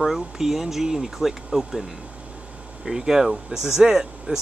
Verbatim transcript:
Pro P N G and you click open. Here you go. This is it. This